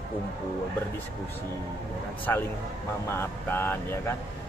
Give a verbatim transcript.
kumpul berdiskusi, ya kan? Saling memaafkan, ya kan,